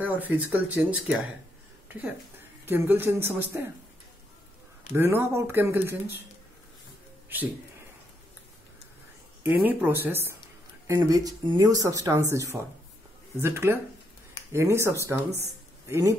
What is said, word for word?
और physical change क्या है। ठीक है, केमिकल चेंज समझते हैं। Do you know about chemical change? C, any process in which new substance is formed. Is it clear? Any substance, any